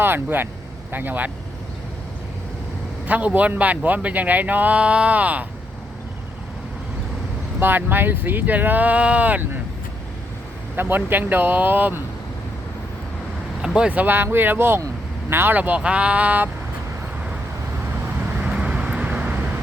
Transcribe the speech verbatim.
เพื่อนต่างจังหวัดทั้งอุบลบ้านผมเป็นอย่างไรเนาะบ้านไม้สีเจริญตำบลแกงโดมอำเภอสว่างวีระวงศ์หนาวหรือเปล่าครับ